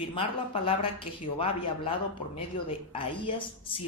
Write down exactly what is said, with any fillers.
confirmar la palabra que Jehová había hablado por medio de Ahías,